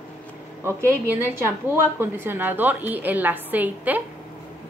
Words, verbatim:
Ok, viene el champú, acondicionador y el aceite.